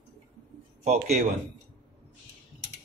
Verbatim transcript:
for K one.